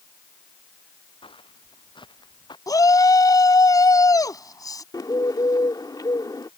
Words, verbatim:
(no speech)